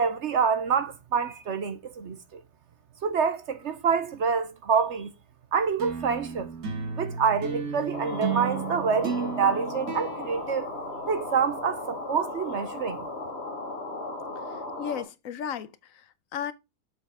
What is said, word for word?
every hour not spent studying is wasted. So they have sacrificed rest, hobbies, and even friendships, which ironically undermines the very intelligent and creative the exams are supposedly measuring. Yes, right. And